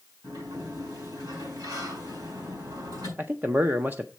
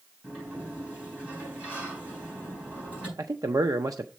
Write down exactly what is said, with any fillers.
I think the murderer must have